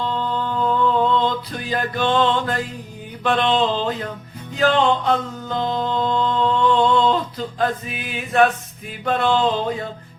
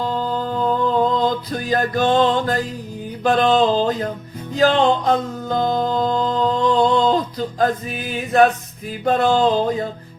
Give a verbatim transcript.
تو یگانه ای برایم یا الله، تو عزیز هستی برایم